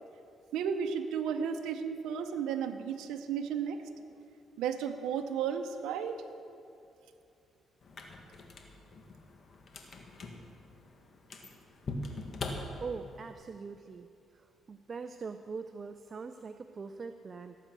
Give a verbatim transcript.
Maybe we should do a hill station first and then a beach destination next. Best of both worlds, right? Oh, absolutely. Best of both worlds sounds like a perfect plan.